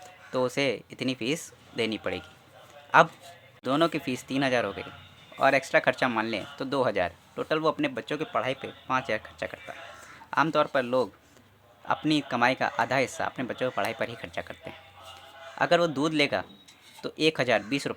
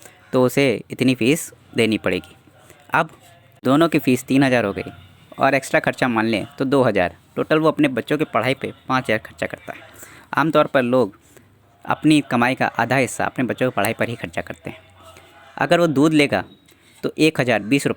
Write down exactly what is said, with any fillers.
तो उसे इतनी फ़ीस देनी पड़ेगी। अब दोनों की फ़ीस तीन हज़ार हो गई और एक्स्ट्रा खर्चा मान लें तो दो हज़ार, टोटल वो अपने बच्चों की पढ़ाई पे पाँच हज़ार खर्चा करता है। आमतौर पर लोग अपनी कमाई का आधा हिस्सा अपने बच्चों की पढ़ाई पर ही खर्चा करते हैं। अगर वो दूध लेगा तो एक हज़ार बीस रुपये